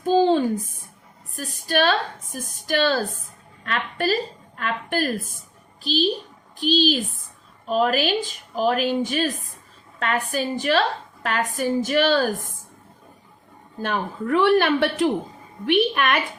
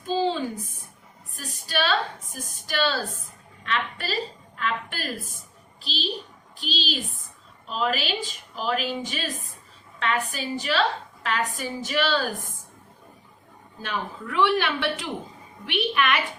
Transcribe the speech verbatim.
spoons. Sister, sisters. Apple, apples. Key, keys. Orange, oranges. Passenger, passengers. Now, rule number two. We add